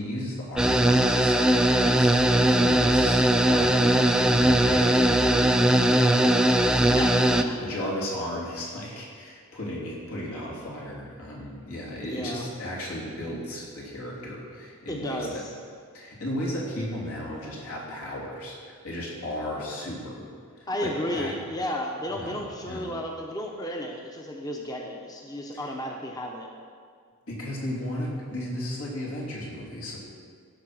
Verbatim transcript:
uses the Jarvis arm is like putting it putting him out a fire. Um, yeah, it, it Yeah, just actually builds the character it in ways that, does. in the ways that people now just have powers. They just are super. I Like back, agree. Yeah, they don't they yeah, don't show you a yeah. lot of like you don't earn it. It's just like you just get it. It's, you just automatically have it. Because they want to. These This is like the Avengers movies.